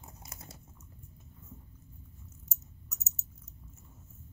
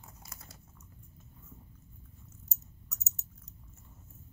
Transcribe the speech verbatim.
(no speech)